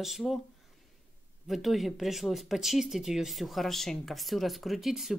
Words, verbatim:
Шло. В итоге пришлось почистить ее всю хорошенько, всю раскрутить, всю